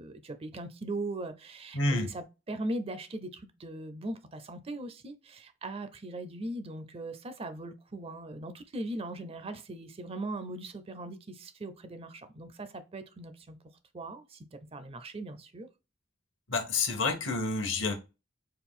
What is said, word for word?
tu vas payer qu'un kilo, heu et Mmh. ça permet d'acheter des trucs de bons pour ta santé aussi, à prix réduit donc heu, ça, ça vaut le coup, hein, heu, dans toutes les villes, en général, c'est c'est vraiment un modus operandi qui se fait auprès des marchands. Donc ça, ça peut être une option pour toi, si tu aimes faire les marchés, bien sûr. Bah, c'est vrai que j'y a